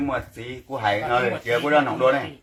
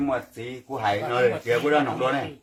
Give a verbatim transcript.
mà xí cú hải nó kia cú đó nòng đua này